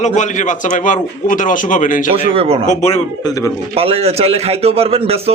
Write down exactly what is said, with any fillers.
ভালো কোয়ালিটির বাচ্চা পাইবো আর ওদের অসুখ হবে না, ইনশাআল্লাহ অসুখ হবে না, খুব বড় ফেলতে পারবো, পালে চাইলে খাইতেও পারবেন, ব্যস্ত